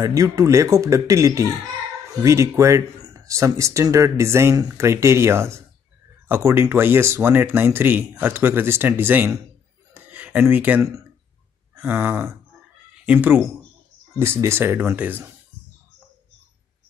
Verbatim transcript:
Due to lack of ductility, we required some standard design criteria according to I S one eight nine three earthquake resistant design, and we can uh, improve this desired advantage.